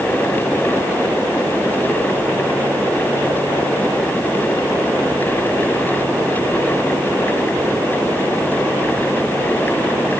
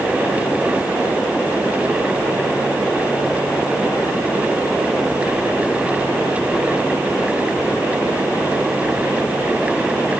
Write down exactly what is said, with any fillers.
(no speech)